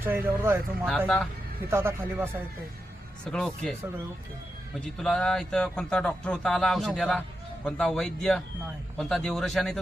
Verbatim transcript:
याच्यावर जायचो मग आता इथं आता खाली बसायचं सगळं ओके सगळं ओके. म्हणजे तुला इथं कोणता डॉक्टर होता आला औषधाला, कोणता वैद्य, कोणता देवरशा नाही